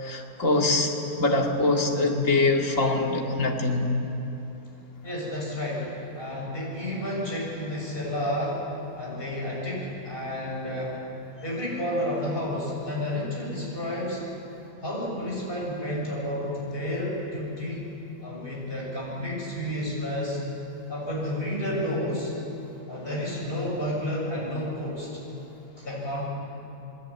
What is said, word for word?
Course, but of course, uh, they found nothing. Yes, that's right. And they even checked the cellar and the attic and uh, every corner of the house. The narrator describes how the policeman went about their duty uh, with uh, complete seriousness, uh, but the reader knows uh, there is no burglar and no ghost. The